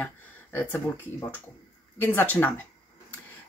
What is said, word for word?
cebulki i boczku. Więc zaczynamy.